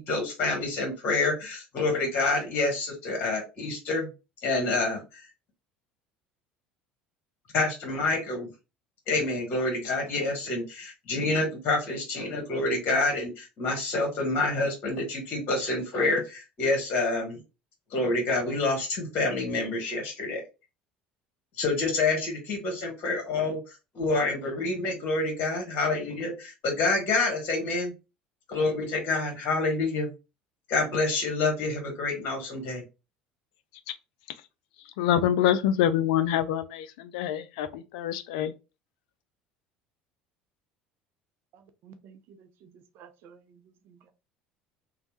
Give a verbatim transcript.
those families in prayer. Glory to God. Yes, Sister uh, Easter and uh, Pastor Michael. Amen. Glory to God. Yes. And Gina, the prophetess Gina, glory to God. And myself and my husband, that you keep us in prayer. Yes. Um, glory to God. We lost two family members yesterday. So just ask you to keep us in prayer, all who are in bereavement. Glory to God. Hallelujah. But God got us. Amen. Glory to God. Hallelujah. God bless you. Love you. Have a great and awesome day. Love and blessings, everyone. Have an amazing day. Happy Thursday. Father, we thank you that you dispatch your angels and